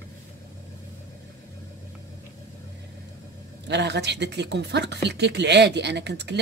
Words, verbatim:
راه غتحدث لكم فرق في الكيك العادي. انا كنتكلم